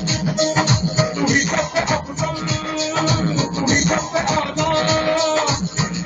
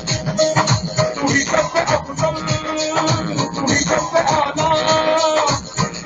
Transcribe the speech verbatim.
तू ही सबसे अफजल, तू ही सबसे आला।